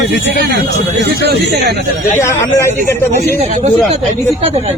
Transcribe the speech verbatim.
আমি আইডি কার্ডটা